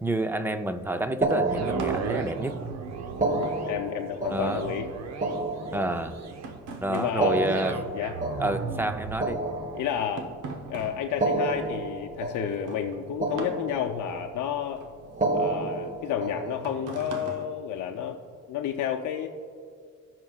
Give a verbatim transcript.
như anh em mình thời tám mươi chín là những người anh thấy là đẹp nhất. Em em đã có lý. À, đó rồi uh, dạ. ừ sao em nói đi. Ý là uh, anh trai Say Hi thì thật sự mình cũng thống nhất với nhau là nó uh, cái dòng nhạc nó không có gọi là nó nó đi theo cái